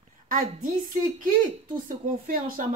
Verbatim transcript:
à disséquer tout ce qu'on fait en Shama